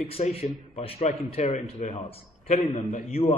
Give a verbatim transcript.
fixation by striking terror into their hearts, telling them that you are